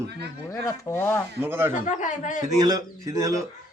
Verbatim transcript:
মোর কথা শোন সেদিন হলো সেদিন হলো